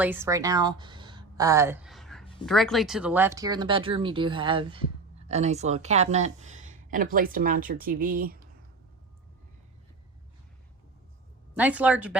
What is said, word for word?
place right now. Uh, directly to the left here in the bedroom, you do have a nice little cabinet and a place to mount your T V. Nice large bed.